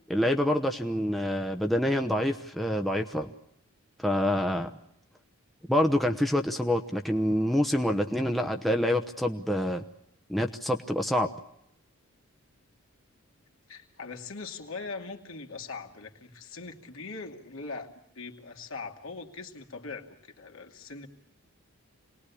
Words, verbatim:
اللعيبه برضه عشان آه، بدنيا ضعيف آه، ضعيفه. ف برضه كان في شويه اصابات، لكن موسم ولا اتنين لا هتلاقي اللعيبه بتتصاب آه، ان هي بتتصاب تبقى صعب. على السن الصغير ممكن يبقى صعب، لكن في السن الكبير لا بيبقى صعب، هو الجسم طبيعته كده السن